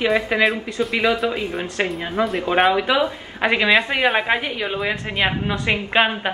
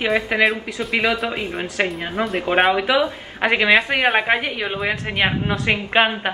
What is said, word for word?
es tener un piso piloto y lo enseñan, ¿no? Decorado y todo. Así que me voy a salir a la calle y os lo voy a enseñar. Nos encanta